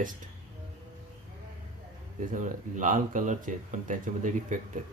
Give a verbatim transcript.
ते सगळं लाल कलरचे आहेत पण त्याच्यामध्ये डिफेक्ट आहेत.